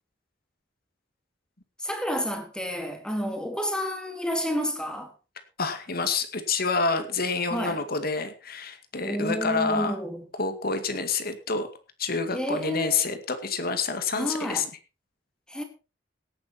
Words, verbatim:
さくらさんって、あの、お子さんいらっしゃいますか？あ、います。うちは全員女のはい。子で、で、上からおー。高校いちねん生と中学校にねんえ生と一番下がさんさいですー、ね。はい。へ、